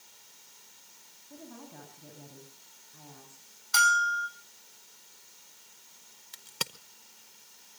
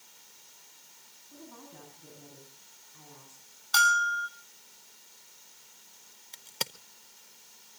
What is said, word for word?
What have I got to get ready? I asked.